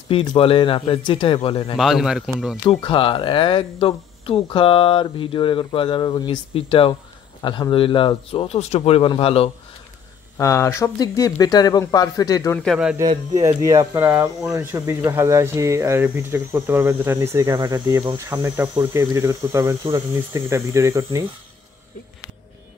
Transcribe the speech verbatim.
Speed বলেন আপনার যেটাই বলেন তুখার একদম তুখার ভিডিও রেকর্ড করা যাবে এবং স্পিডটাও আলহামদুলিল্লাহ যথেষ্ট পরিমাণ ভালো, সব দিক দিয়ে বেটার এবং পারফেক্ট এই ড্রোন ক্যামেরা দিয়ে আপনারা উনিশশো বিশ বা হাজার আশি ভিডিও রেকর্ড করতে পারবেন, যেটা নিচের ক্যামেরাটা দিয়ে, এবং সামনেরটা ফোর কে ভিডিও রেকর্ড করতে পারবেন। চুল একটা নিচ থেকে একটা ভিডিও রেকর্ড নিই।